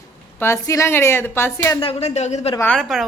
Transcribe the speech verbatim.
பசிலாம் கிடையாது. பசியாக இருந்தால் கூட இந்த இது பாரு வாழைப்பழம்